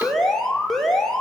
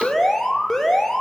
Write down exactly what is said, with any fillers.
(no speech)